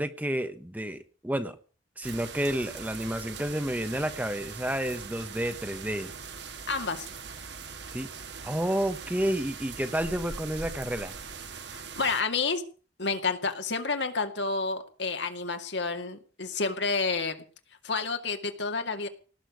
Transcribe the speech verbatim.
de que, de, bueno, sino que el- la animación que se me viene a la cabeza es dos D, tres D, Ambas. ¿sí? Oh, ok, ¿Y, y qué tal te fue con esa carrera? Bueno, a mí me encantó, siempre me encantó eh, animación, siempre fue algo que de toda la vida